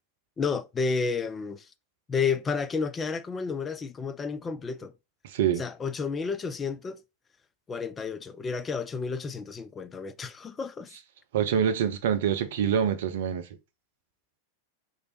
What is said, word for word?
No, de, mm, de, para que no quedara como el número así como tan incompleto. O Sí. sea, ocho mil ochocientos cuarenta y ocho. Hubiera quedado ocho mil ochocientos cincuenta metros. Ocho mil ochocientos cuarenta y ocho kilómetros, imagínense.